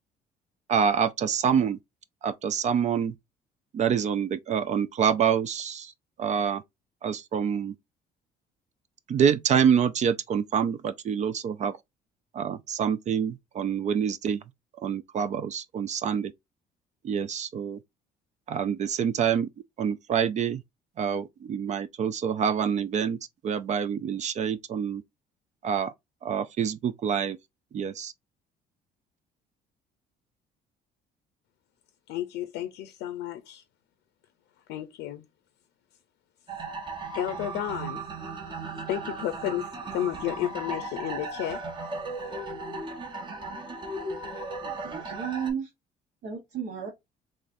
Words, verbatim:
uh, after sermon, after sermon that is on the uh, on Clubhouse, uh, as from the time not yet confirmed, but we'll also have uh, something on Wednesday on Clubhouse on Sunday. Yes, so at the same time on Friday, uh, we might also have an event whereby we will share it on uh, uh, Facebook Live. Yes. Thank you. Thank you so much. Thank you. Elder Dawn, thank you for putting some of your information in the chat. Um, so tomorrow,